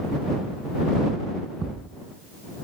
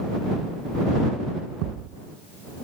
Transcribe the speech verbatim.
(no speech)